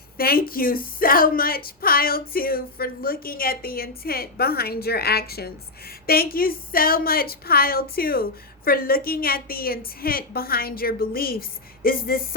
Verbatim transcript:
Thank you so much, Pile two, for looking at the intent behind your actions. Thank you so much, Pile two, for looking at the intent behind your beliefs. Is this